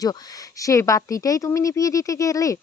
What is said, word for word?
সেই বাতিটাই তুমি নিভিয়ে দিতে গেলে?